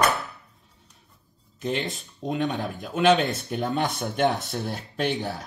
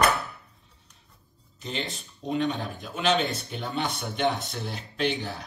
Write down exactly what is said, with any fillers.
que es una maravilla. Una vez que la masa ya se despega